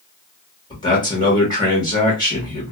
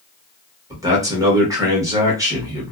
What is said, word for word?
That's another transaction. He